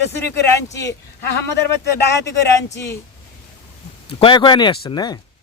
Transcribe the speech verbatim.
চুরি করে আনছি, আমাদের বাড়িতে ডাকাতি করে আনছি। কয়ে কয়ে নিয়ে আসছেন না?